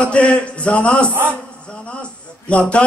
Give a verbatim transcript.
За нас, на